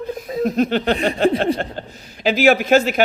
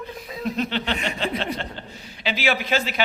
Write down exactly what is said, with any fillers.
And you know, because the